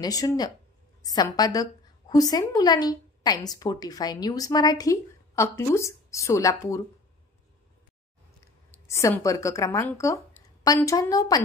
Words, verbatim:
शून्य. संपादक हुसेन मुलानी, times forty five news Marathi, Akluj, Solapur. संपर्क क्रमांक पंच्याण्णव